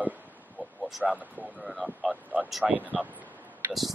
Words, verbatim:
what, what's around the corner, and I, I, I train and I, that's